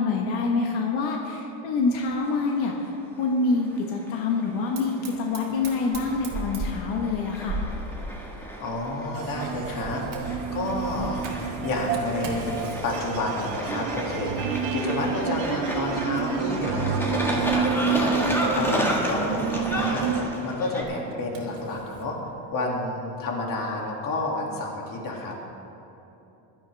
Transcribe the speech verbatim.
หน่อยได้ไหมคะว่าตื่นเช้ามาเนี่ยคุณมีกิจกรรมหรือว่ามีกิจวัตรยังไงบ้างในตอนเช้าเลยอะค่ะอ๋อได้เลยครับก็อย่างในปัจจุบันนะครับผมเองกิจวัตรประจำวันตอนเช้าที่มันก็จะแบ่งเป็นหลักๆเนาะวันธรรมดาแล้วก็วันเสาร์อาทิตย์นะครับ